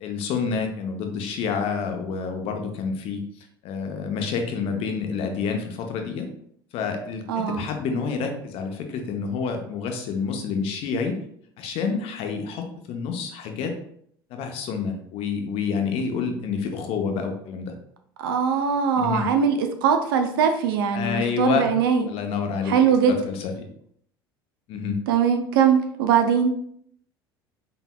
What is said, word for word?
السُنّة كانوا ضد الشيعة و وبرضه كان في آآ مشاكل ما بين الأديان في الفترة ديّة، فالكاتب آه. حَب إن هو يركّز على فكرة إن هو مُغَسِّل مسلم شيعي عشان هيحُط في النُص حاجات تَبَع السُنّة وي ويعني إيه، يقول إن في أخوة بقى والكلام ده. آه، اهم. عامل إسقاط فلسفي يعني مختار أيوه، بعناية، الله ينوّر عليكِ، حلو إسقاط جدًا. فلسفي. اهم. تمام كمّل، وبعدين؟